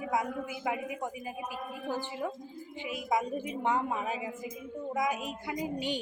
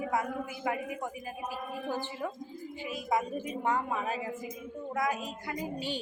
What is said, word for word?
বান্ধবীর বাড়িতে কদিন আগে পিকনিক হয়েছিল, সেই বান্ধবীর মা মারা গেছে, কিন্তু ওরা এইখানে নেই।